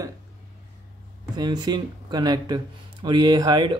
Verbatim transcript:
fencing connect और ये hide